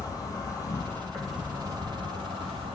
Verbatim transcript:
(no speech)